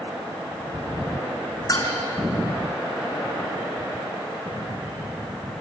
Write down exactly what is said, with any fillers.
(no speech)